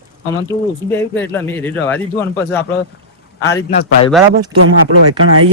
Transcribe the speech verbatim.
અમને તો ઓછું બે આવ્યું એટલે મેં રવા દીધું અને પછી આપડે આ રીતના જ પાય બરાબર તો આપડે વેકણ આવી